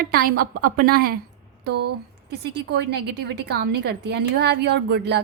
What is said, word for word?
Time up अपना है तो किसी की कोई नेगेटिविटी काम नहीं करती and you have your good luck.